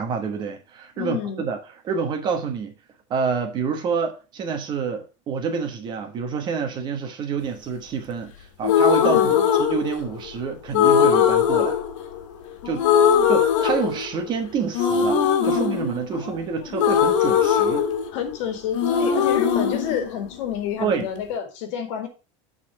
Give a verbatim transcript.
法，对不对？日本不是嗯的，日本会告诉你，呃，比如说现在是我这边的时间啊，比如说现在的时间是十九点四十七分啊，他会告诉你十九点五十肯定会有一班过来，就就他用时间定死的，就说明什么呢？就说明这个车会很准时。很准时，所以而且日本就是很出名于他们对的那个时间观念。